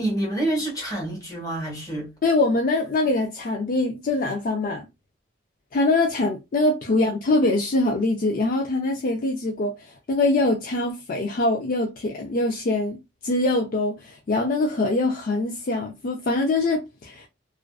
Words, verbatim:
你你们那边是产荔枝吗？还是对我们那那里的产地就南方嘛，它那个产那个土壤特别适合荔枝，然后它那些荔枝果那个又超肥厚又甜又鲜，汁又多，然后那个核又很小，反反正就是